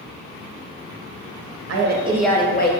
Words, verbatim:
I have an idiotic way